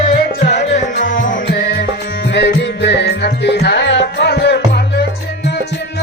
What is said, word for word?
चरणों में मेरी बेनती है।